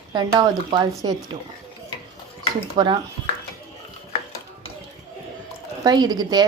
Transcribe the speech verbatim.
ரெண்டாவது பால் சேர்த்துட்டோம். சூப்பராக. இப்போ இதுக்கு தேவை